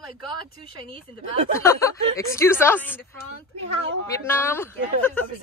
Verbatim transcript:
Oh my god, two Chinese in the back. Excuse us. In the front. Vietnam.